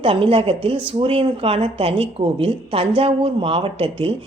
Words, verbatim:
தமிழகத்தில் சூரியனுக்கான தனி கோவில் தஞ்சாவூர் மாவட்டத்தில்